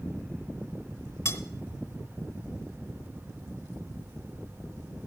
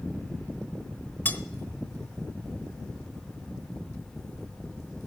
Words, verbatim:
(no speech)